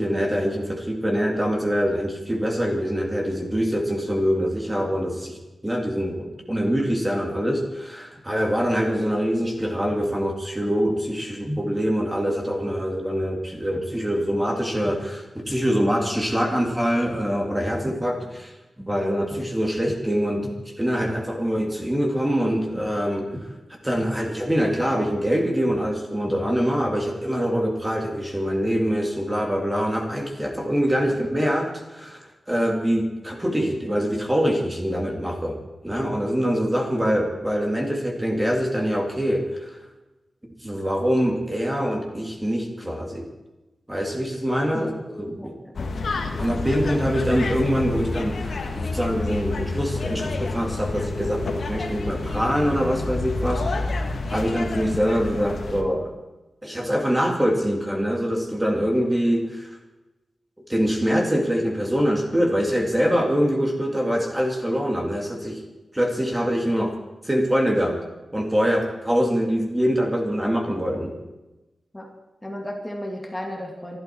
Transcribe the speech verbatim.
Den hätte eigentlich im Vertrieb, wenn er damals wäre, eigentlich viel besser gewesen, hätte er diese Durchsetzungsvermögen, das ich habe und das ich, ne, diesen unermüdlich sein und alles. Aber er war dann halt in so einer riesen Spirale gefangen, auch Psycholo psychische Probleme und alles, hat auch eine, sogar eine psychosomatische, einen psychosomatischen Schlaganfall äh, oder Herzinfarkt, weil seiner Psyche so schlecht ging und ich bin dann halt einfach immer zu ihm gekommen und ähm, hab dann halt, ich habe ihm halt klar, habe ich ihm Geld gegeben und alles drum und dran immer, aber ich habe immer darüber geprahlt, wie schön mein Leben ist und bla bla bla und habe eigentlich einfach irgendwie gar nicht gemerkt, äh, wie kaputt ich, also wie traurig ich ihn damit mache. Ne? Und das sind dann so Sachen, weil, weil im Endeffekt denkt er sich dann ja, okay, warum er und ich nicht quasi? Weißt du, wie ich das meine? Und ab dem Punkt habe ich dann irgendwann, wo ich dann sozusagen den Entschluss, Entschluss gefasst habe, dass ich gesagt habe, ich möchte nicht mehr prahlen oder was weiß ich was, habe ich dann für mich selber gesagt, so, ich habe es einfach nachvollziehen können, ne? So dass du dann irgendwie den Schmerz, den vielleicht eine Person dann spürt, weil ich es ja selber irgendwie gespürt habe, weil ich alles verloren habe. Es hat sich, plötzlich habe ich nur noch zehn Freunde gehabt und vorher Tausende, die jeden Tag was mit einem machen wollten. Ja, ja, man sagt ja immer, je kleiner der Freund,